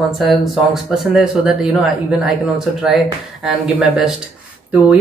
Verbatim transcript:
कौन सा सॉन्ग्स पसंद है, so that you know even I can also try and give my best to